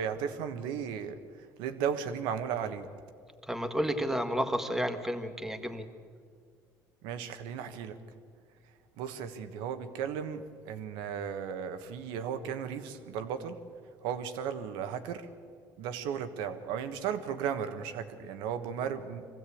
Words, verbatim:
هتفهم ليه ليه الدوشة دي معمولة عليه. طيب ما تقول لي كده ملخص سريع عن الفيلم يمكن يعجبني. ماشي، خليني احكي لك. بص يا سيدي، هو بيتكلم ان آه، في هو كيانو ريفز ده البطل. هو بيشتغل هاكر، ده الشغل بتاعه، او يعني بيشتغل بروجرامر مش هاكر، يعني هو بمر